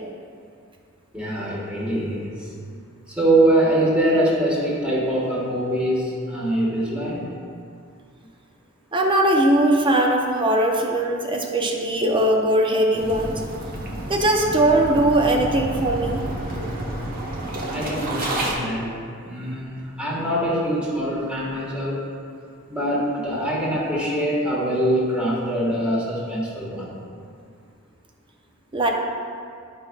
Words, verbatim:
Yeah, it really is. So, uh, is there a specific type of uh, movies uh, you dislike? I'm not a huge fan of horror films, especially uh, gore heavy ones. They just don't do anything for me. I can understand. Mm, I'm not a huge horror fan myself, but uh, I can appreciate a well crafted, uh, suspenseful one. Like